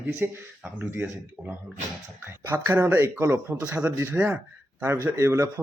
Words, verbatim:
গিছে আপুনি লুটি আছে ওলাম ভাত চাত খাই ভাত খাই নহওঁতে এক কল ফোনটো চাৰ্জত দি থৈ আহ তাৰপিছত এইবোলে